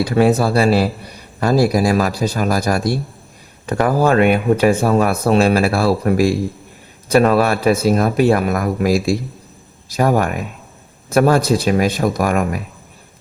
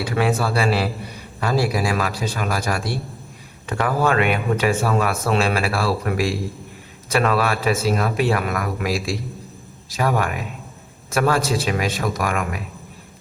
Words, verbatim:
ထမင်းစားကန်နဲ့နားနေကန်ထဲမှဖြတ်ချောင်းလာကြသည်တကားဝတွင်ဟိုတယ်ဆောင်ကစုံလည်မနကားကိုဖွင့်ပြီးကျွန်တော်ကတက်စီငါပြရမလားဟုမေးသည်ရပါတယ်ကျမချစ်ချင်းပဲလျှောက်သွားတော့မယ်